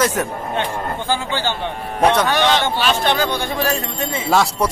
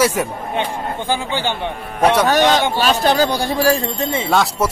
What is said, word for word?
পঁচানব্বই দাম লাস্ট